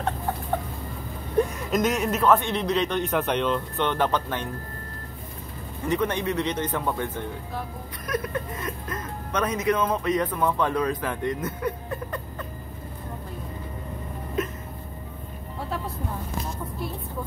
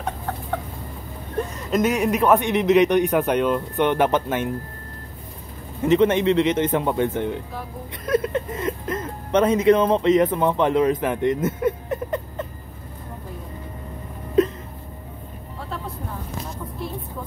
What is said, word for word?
hindi hindi ko kasi ibibigay to isa sa'yo. So dapat nine. Hindi ko na ibibigay to isang papel sa'yo eh. Gago. Parang hindi ka naman mapahiya sa mga followers natin. O tapos na. Tapos case ko.